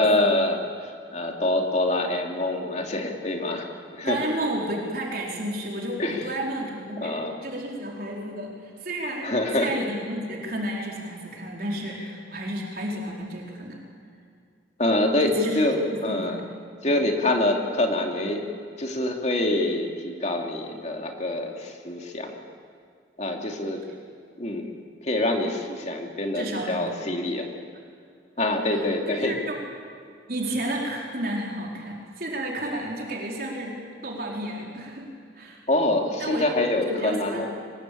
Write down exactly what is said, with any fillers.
呃呃，哆哆啦 A 梦那些对吗？哆啦 A 梦我不太感兴趣，我就哆啦 A 梦我感觉这个是小孩子的，虽然虽然有人误解柯南也是小孩子看的，但是我还是还是喜欢看这个柯南。呃，对，就呃，就你看了柯南，你就是会提高你的那个思想，啊、呃，就是嗯，可以让你思想变得比较犀利了。啊，对对对。以前的柯南很好看，现在的柯南就感觉像是动画片。哦，现在还有柯南吗？